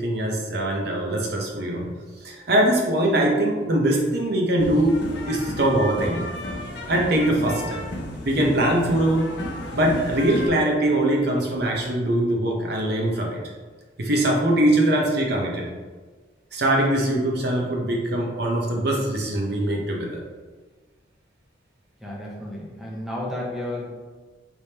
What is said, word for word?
Yes, and uh, less stressful, you know. And at this point, I think the best thing we can do is stop overthinking and take the first step. We can plan tomorrow, but real clarity only comes from actually doing the work and learning from it. If we support each other and stay committed, starting this YouTube channel could become one of the best decisions we make together. Yeah, definitely. And now that we are